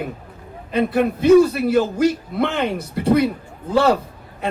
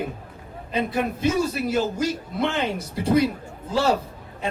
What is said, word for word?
and confusing your weak minds between love